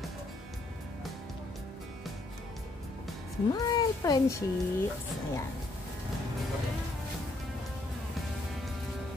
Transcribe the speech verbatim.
Smile, friendships. Ayan.